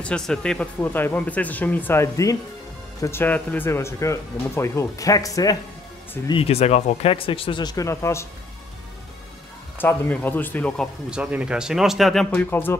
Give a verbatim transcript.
Tussen tapered-voertuigen, precis som min side din. Tussen televisieren, så kan je moet wel heel kekse. Se liike se ka fo kekse, eks tussen skynda tash. Sad mi vadu stilo kapuca, din ka. Sino është atë po ju kallzot